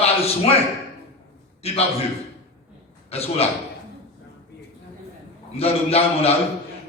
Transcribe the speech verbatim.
pas le soin, il va vivre. Est-ce qu'on l'a? Nous avons là,